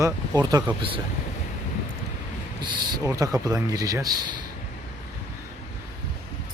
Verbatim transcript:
Orta kapısı. Biz orta kapıdan gireceğiz.